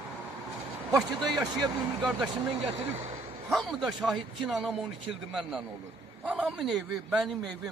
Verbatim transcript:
Bakıda yaşayan bir kardeşimden getirip hamı da şahit ki anam on iki ildir mənlə olur. Anamın evi, benim evim.